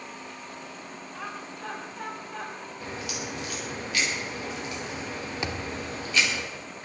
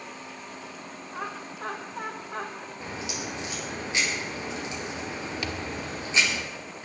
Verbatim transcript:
(no speech)